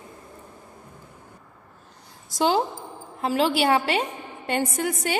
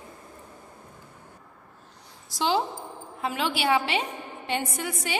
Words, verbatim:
सो so, हम लोग यहाँ पे पेंसिल से